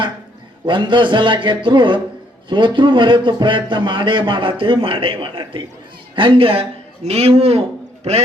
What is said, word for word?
ಒಂದ ಸಲ ಗೆದ್ರು ಸೋತ್ರು ಮರೆತು ಪ್ರಯತ್ನ ಮಾಡೇ ಮಾಡತ್ತೀವಿ ಮಾಡೇ ಮಾಡತ್ತೀವಿ. ಹಂಗ ನೀವು